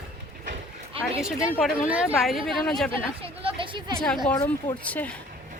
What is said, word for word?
আর কিছুদিন পরে মনে হয় বাইরে বেরোনো যাবে না, যা গরম পড়ছে।